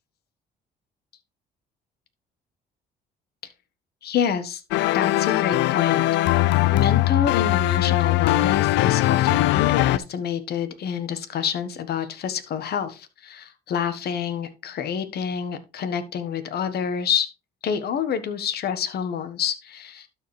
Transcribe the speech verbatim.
Yes, that's a great point. Mental and emotional wellness is often underestimated in discussions about physical health. Laughing, creating, connecting with others, they all reduce stress hormones.